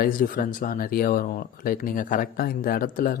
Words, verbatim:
Price டிஃப்ரென்ஸ்லாம் நிறையா வரும். Like நீங்கள் கரெக்டாக இந்த இடத்துல